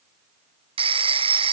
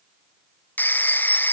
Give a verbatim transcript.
(no speech)